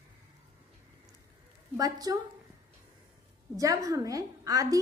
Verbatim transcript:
बच्चों, जब हमें आदि